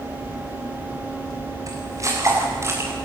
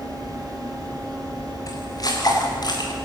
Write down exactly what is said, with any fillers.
(no speech)